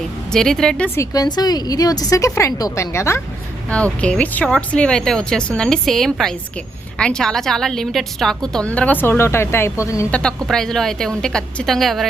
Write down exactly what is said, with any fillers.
Zari thread sequence, ఇది వచ్చేసరికి front open కదా. ఓకే, విత్ షార్ట్ స్లీవ్ అయితే వచ్చేస్తుందండి సేమ్ ప్రైస్కి. అండ్ చాలా చాలా లిమిటెడ్ స్టాక్, తొందరగా సోల్డ్ అవుట్ అయితే అయిపోతుంది. ఇంత తక్కువ ప్రైస్లో అయితే ఉంటే ఖచ్చితంగా ఎవరైనా